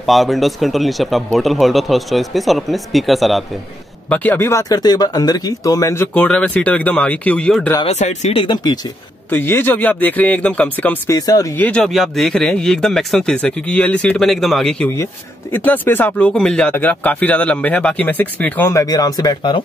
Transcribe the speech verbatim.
Power Windows control, नीचे अपना बोतल होल्डर, थोड़ा स्टोरेज स्पेस और अपने स्पीकर आ आते हैं। बाकी अभी बात करते हैं एक बार अंदर की, तो मैंने जो को ड्राइवर सीट है एकदम आगे की हुई है और ड्राइवर साइड सीट एकदम पीछे। तो ये जो अभी आप देख रहे हैं एकदम कम से कम स्पेस है और ये जो अभी आप देख रहे हैं ये एकदम मैक्सिमम स्पेस है, क्योंकि ये वाली सीट मैंने एकदम आगे की हुई है। तो इतना स्पेस आप लोगों को मिल जाता है अगर आप काफी ज्यादा लंबे हैं। बाकी मैं सिक्स फीट का हूँ, मैं भी आराम से बैठ पा रहा हूँ।